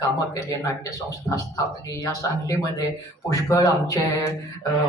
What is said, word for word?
कामं केली, नाट्यसंस्था स्थापली. या सांगलीमध्ये पुष्कळ आमचे